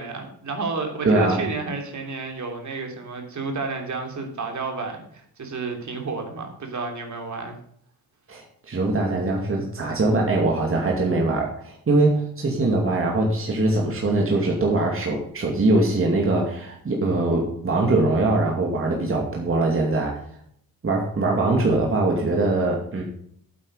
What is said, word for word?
对啊，然后我记得去对啊，年还是前年有那个什么《植物大战僵尸》杂交版，就是挺火的嘛，不知道你有没有玩？植物大战僵尸杂交版，哎，我好像还真没玩儿。因为最近的话，然后其实怎么说呢，就是都玩儿手手机游戏，那个呃王者荣耀，然后玩的比较多了。现在玩儿玩儿王者的话，我觉得嗯。